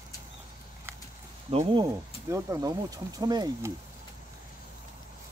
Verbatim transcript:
너무 내 땅 너무 촘촘해 이게.